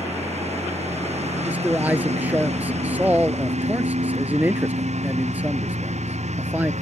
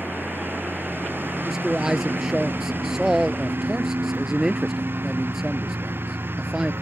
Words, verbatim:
Mister Isaac Sharp's Saul of Tarsus is an interesting and, in some respects, a fine